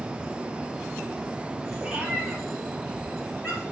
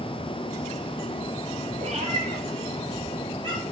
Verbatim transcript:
(no speech)